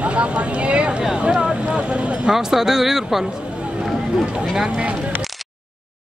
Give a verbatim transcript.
हाँ उस्ताद, इधर इधर पालो।